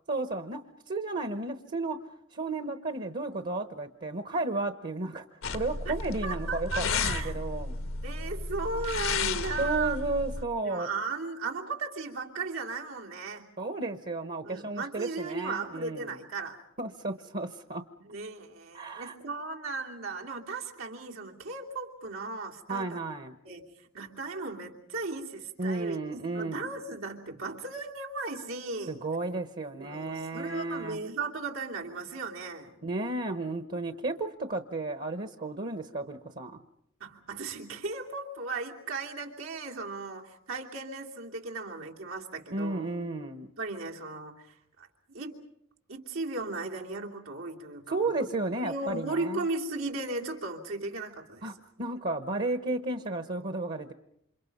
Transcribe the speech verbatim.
そうそう、な、普通じゃないの、みんな普通の少年ばっかりでどういうこととか言って、もう帰るわっていう、なんか、これはコメディなのかよくわかんないけど、えー、そうなんだ。そうそうでも、そう。あん、あの子たちばっかりじゃないもんね。そうですよ。まあ、お化うん、粧もしてるし街中にはね。う溢れてないん。から。そうそうそうそう。ねえ、そうなんだ。でも確かに、その K-ケーポップ のスタはいーたちっはい。て、ガタイもめっちゃいいし、スうタイルいいし、ダんうん。ンスだって抜群にうまいすし、ごいですよもうそれはね。目ハート型になりますよね。ねえ、本当に。K-ケーポップ とかって、あれですか、踊るんですか、栗子さん。あ、私、K-ケーポップ は一回だけ、その、体験レッスン的なもの行きましたけど、やっうんうん。ぱりね、その、い、一秒の間にやること多いというか、そうもう、ですよね、やっぱりもう盛り込ね。みすぎでね、ちょっとついていけなかったです。あ、なんかバレエ経験者からそういう言葉が出て